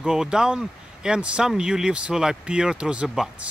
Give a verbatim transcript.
go down and some new leaves will appear through the buds.